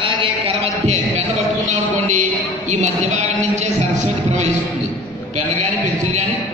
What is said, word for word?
అలాగే కళ మధ్య పెన్ను పట్టుకున్నాం అనుకోండి, ఈ మధ్య భాగం నుంచే సరస్వతి ప్రవహిస్తుంది. పెన్ను కానీ పెన్సిల్ కానీ